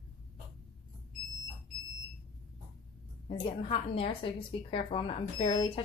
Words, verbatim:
It's getting hot in there, so just be careful. I'm, not, I'm barely touching